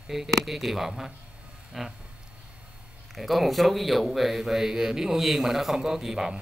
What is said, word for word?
cái cái cái kỳ vọng hết. À. Có một số ví dụ về về biến ngẫu nhiên mà nó không có kỳ vọng.